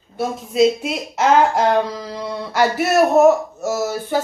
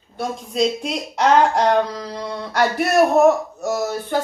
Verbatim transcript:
Donc, ils étaient à, euh, à deux euros soixante-dix.